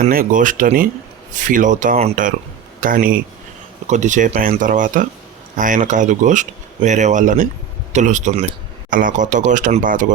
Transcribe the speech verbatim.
అనే గోస్ట్ అని ఫీల్ అవుతూ ఉంటారు. కానీ కొద్దిసేపు అయిన తర్వాత ఆయన కాదు గోస్ట్, వేరే వాళ్ళని తెలుస్తుంది. అలా కొత్త గోస్ట్ అని పాత